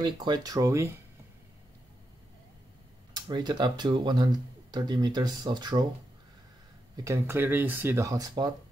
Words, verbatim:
Quite throwy, rated up to one hundred thirty meters of throw. You can clearly see the hotspot